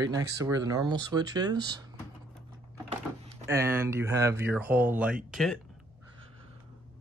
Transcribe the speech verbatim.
right next to where the normal switch is. And you have your whole light kit.